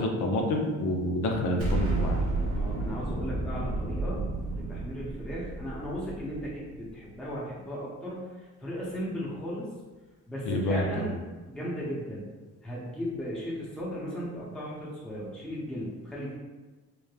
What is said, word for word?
الطماطم ودخل الفرن بتاعك. آه، انا عاوز اقول لك بقى على طريقه لتحمير الفراخ. انا انا واثق ان انت اكيد بتحبها وهتحبها اكتر. طريقه سيمبل خالص بس ايه بقى فعلا الطريقة؟ جامده جدا. هتجيب شيت الصدر مثلا، تقطعه حتت صغيره، تشيل الجلد، تخلي